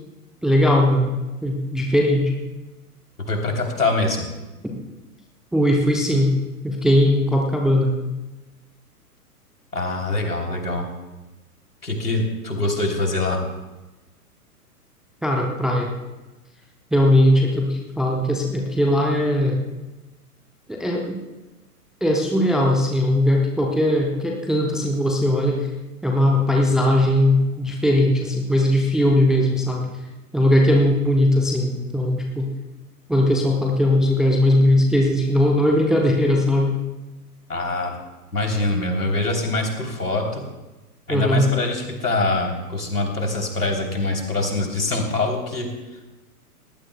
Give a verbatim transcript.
legal, mano. Foi diferente. Foi pra capital mesmo. Fui, fui sim. Eu fiquei em Copacabana. Ah, legal, legal. O que que tu gostou de fazer lá? Cara, praia. Realmente, aquilo que fala, que assim, é porque lá é, é, é surreal, assim, é um lugar que qualquer, qualquer canto, assim, que você olha, é uma paisagem diferente, assim, coisa de filme mesmo, sabe? É um lugar que é muito bonito, assim, então, tipo, quando o pessoal fala que é um dos lugares mais bonitos que existe, não, não é brincadeira, sabe? Ah, imagino mesmo. Eu vejo assim mais por foto. Ainda mais Aham. pra gente que tá acostumado para essas praias aqui mais próximas de São Paulo, que